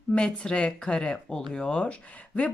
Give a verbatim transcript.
metrekare oluyor ve